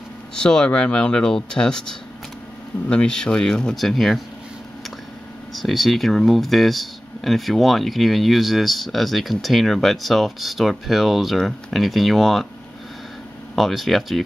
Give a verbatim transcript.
So I ran my own little test. Let me show you what's in here. So you see you can remove this, and if you want you can even use this as a container by itself to store pills or anything you want. Obviously after you